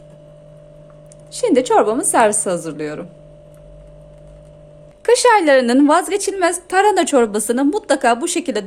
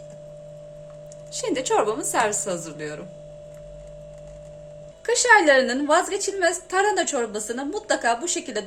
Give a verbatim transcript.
Şimdi çorbamın servisi hazırlıyorum. Kış aylarının vazgeçilmez tarhana çorbasını mutlaka bu şekilde